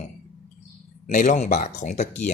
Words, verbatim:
ในร่องบากของตะเกียง